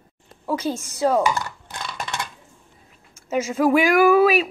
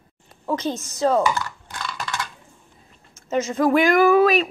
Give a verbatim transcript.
Okay, so there's a food. Wait, wait, wait.